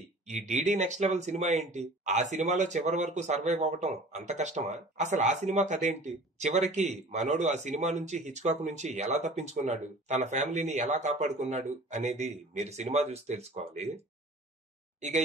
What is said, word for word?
ఈ DD next level cinema ఏంటి? ఆ సినిమాలో చివరి వరకు సర్వైవ్ అవ్వటం అంత కష్టమా? అసలు ఆ సినిమా కథ ఏంటి? చివరికి మనోడు ఆ సినిమా నుంచి హిచ్కాక్ నుంచి ఎలా తప్పించుకున్నాడు, తన ఫ్యామిలీని ఎలా కాపాడుకున్నాడు అనేది మీరు సినిమా చూసి తెలుసుకోవాలి. ఇక